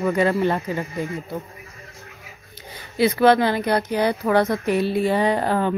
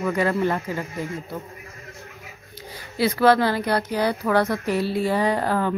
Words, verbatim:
वगैरह मिला के रख देंगे। तो इसके बाद मैंने क्या किया है, थोड़ा सा तेल लिया है,